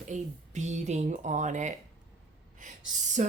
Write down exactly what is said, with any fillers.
a beating on it. So